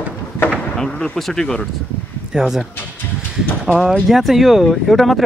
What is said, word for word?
हाम्रो टोटल पैँसठी करोड छ ए हजुर यहाँ चाहिँ यो एउटा मात्रै